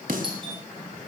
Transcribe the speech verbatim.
(no speech)